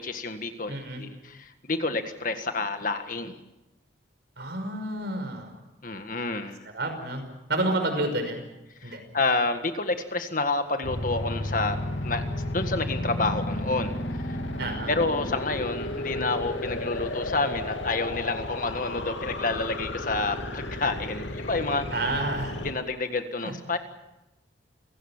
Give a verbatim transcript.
which is yung Bicol, mm-hmm. Bicol Express saka Laing. Ah. Mm-hmm. Sarap, no? Nakano ka magluto niyan? Uh, Bicol Express nakakapagluto ako sa na, doon sa naging trabaho ko noon. Ah. Pero sa ngayon, hindi na ako pinagluluto sa amin at ayaw nilang kung ano-ano daw pinaglalagay ko sa pagkain. Iba yung mga ah. dinadagdagan ko ng spice.